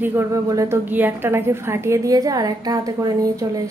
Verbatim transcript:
কি করবে বলে তো গিয়ে একটা নাকি ফাটিয়ে দিয়েছে আর একটা হাতে করে নিয়ে চলে